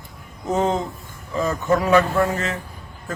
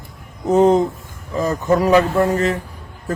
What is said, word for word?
ਉਹ ਖੁਰਨ ਲੱਗ ਪੈਣਗੇ ਤੇ